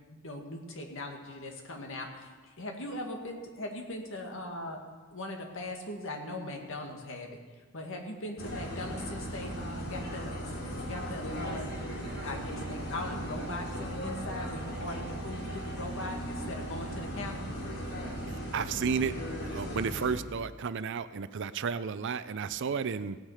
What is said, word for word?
you know, new technology that's coming out. Have you ever been to, have you been to uh, one of the fast foods? I know McDonald's have it, but have you been to McDonald's since they uh, got the got the uh, I guess they call them robots on the inside when you order the food through the robot instead of going to the counter? I've seen it when it first started coming out, and because I travel a lot, and I saw it in